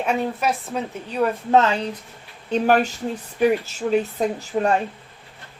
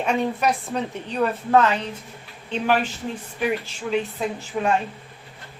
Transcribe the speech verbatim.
an investment that you have made emotionally, spiritually, sensually.